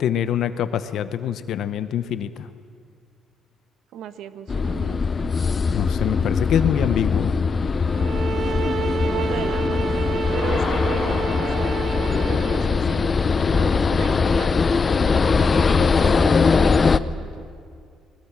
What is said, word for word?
tener una capacidad de funcionamiento infinita. ¿Cómo así de funcionamiento? No sé, me parece que es muy ambiguo.